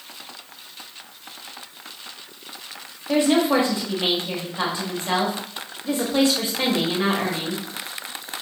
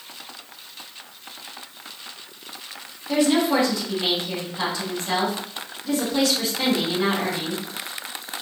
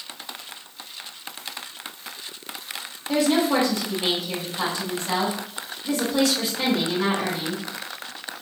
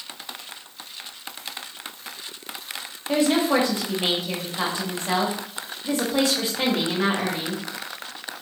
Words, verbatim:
There is no fortune to be made here, he thought to himself. It is a place for spending and not earning.